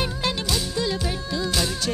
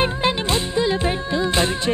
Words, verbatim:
పెట్టని ముద్దులు పెట్టు